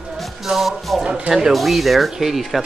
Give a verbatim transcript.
Nintendo Wii there. Katie's got